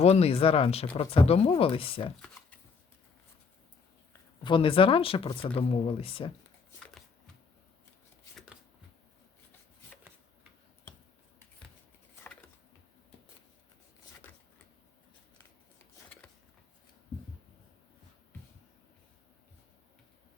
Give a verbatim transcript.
Вони заранше про це домовилися. Вони заранше про це домовилися.